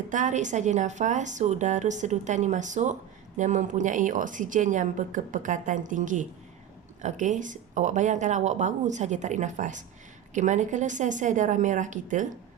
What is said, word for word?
Tarik saja nafas, udara sedutan ni masuk dan mempunyai oksigen yang berkepekatan tinggi. Okey, awak bayangkanlah awak baru saja tarik nafas. Okey, manakala sel-sel darah merah kita